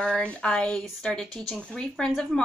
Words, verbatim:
learned, I started teaching three friends of